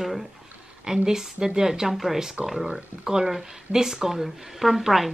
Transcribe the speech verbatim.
and this the, the jumper is color color this color from Prime.